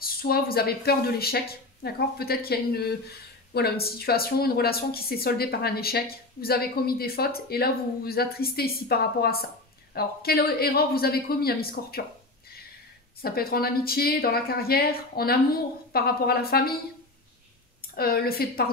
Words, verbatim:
soit vous avez peur de l'échec, d'accord? Peut-être qu'il y a une, voilà, une situation, une relation qui s'est soldée par un échec, vous avez commis des fautes et là vous vous attristez ici par rapport à ça. Alors, quelle erreur vous avez commis, ami Scorpion? Ça peut être en amitié, dans la carrière, en amour, par rapport à la famille, euh, le fait de pardonner.